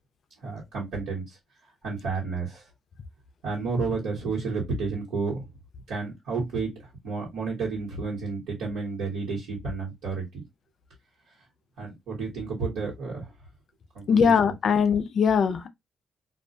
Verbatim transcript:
uh, competence, and fairness. And moreover, the social reputation co can outweigh mo- monetary influence in determining the leadership and authority. And what do you think about the uh, Yeah, conclusion? and yeah,